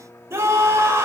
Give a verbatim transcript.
No!